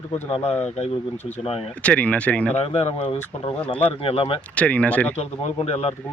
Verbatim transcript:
கொஞ்சம் நல்லா கை கொடுக்குன்னு சொல்லி சொன்னாங்க. சரிங்கண்ணா சரிங்கண்ணா. அதை வந்து நம்ம யூஸ் பண்ணுறவங்க நல்லா இருக்குங்க எல்லாமே. சரிங்கண்ணா சரி. சொல்றது முதல் கொண்டு எல்லாத்துக்கும்